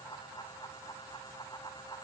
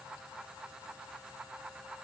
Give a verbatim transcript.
(no speech)